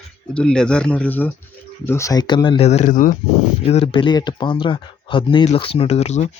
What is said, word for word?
ಇದು ಲೆದರ್ ನೋಡ್ರಿ, ಇದು ಇದು ಸೈಕಲ್ನ ಲೆದರ್. ಇದು ಇದ್ರ ಬೆಲೆ ಎಷ್ಟಪ್ಪ ಅಂದ್ರೆ ಹದಿನೈದು ಲಕ್ಷ ನೋಡಿದ್ರದು.